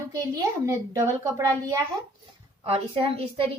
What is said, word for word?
के लिए हमने डबल कपड़ा लिया है और इसे हम इस तरीके